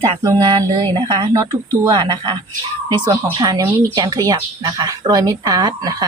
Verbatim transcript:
จากโรงงานเลยนะคะน็อตทุกตัวนะคะในส่วนของคานยังไม่มีการขยับนะคะรอยเม็ดอาร์ตนะคะ